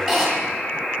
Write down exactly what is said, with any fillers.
(no speech)